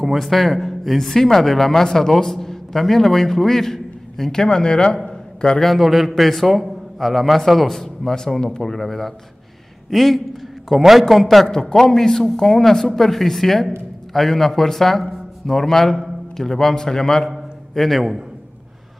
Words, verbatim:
como está encima de la masa dos, también le va a influir. ¿En qué manera? Cargándole el peso a la masa dos, masa uno por gravedad. Y como hay contacto con, mi, con una superficie, hay una fuerza normal que le vamos a llamar ene uno.